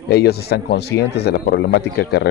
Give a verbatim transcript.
Ellos están conscientes de la problemática que